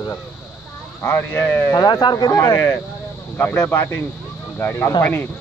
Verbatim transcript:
और ये हमारे कपड़े बाटिंग कंपनी